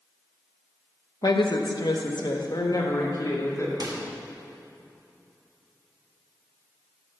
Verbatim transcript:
Hi, this is Missus Smith. We're never in with it.